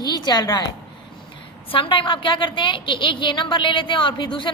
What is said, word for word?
ही चल रहा है। समटाइम आप क्या करते हैं कि एक ये नंबर ले लेते हैं और फिर दूसरे